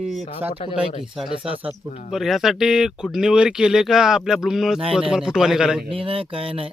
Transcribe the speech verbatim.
एक सात फूट आहे की साडेसहा सात फूट. बरं ह्यासाठी खुडणी वगैरे केले का आपल्या ब्लूम तुम्हाला फुटवाने करायची? खुडणी नाही काय नाही,